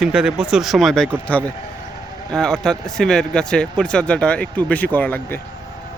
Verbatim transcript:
সিম খাতে প্রচুর সময় ব্যয় করতে হবে, অর্থাৎ সিমের গাছে পরিচর্যাটা একটু বেশি করা লাগবে।